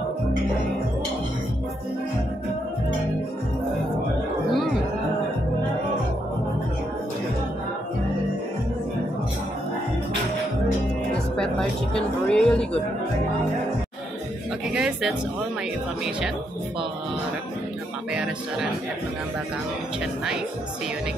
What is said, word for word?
This pad thai chicken really good. Okay guys, that's all my information for Papaya restaurant at Mangambakang, Chennai. See you next